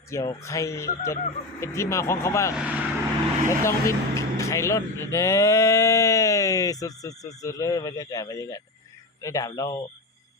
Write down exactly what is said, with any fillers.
เกี่ยวไข่จนเป็นที่มาของคำว่าไม่ต้องวินไข่ล้นเด้สุดสุดสุดสุดเลยบรรยากาศบรรยากาศในดาบเรา